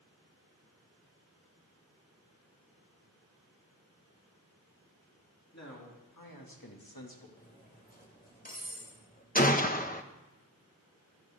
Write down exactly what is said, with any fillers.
Now, I ask any sensible